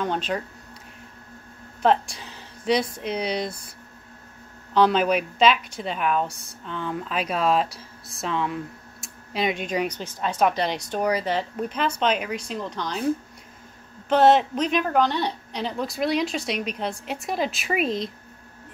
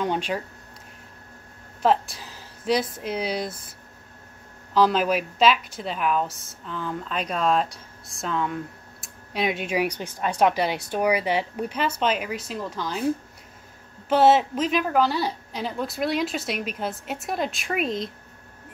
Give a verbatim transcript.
on one shirt. But this is on my way back to the house. Um, I got some energy drinks. We I stopped at a store that we pass by every single time, but we've never gone in it. And it looks really interesting because it's got a tree